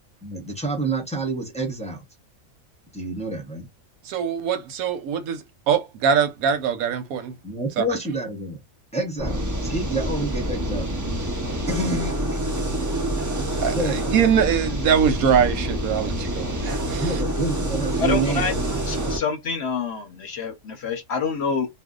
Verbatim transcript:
The tribe of Naphtali was exiled. Do you know that, right? So what? So what does? Oh, gotta gotta go. Got important. No, of course you gotta go. Exile. See, you always get exiled. uh, you know, that was dry as shit, but I'll let you go. I don't. When I something um Nefesh, I don't know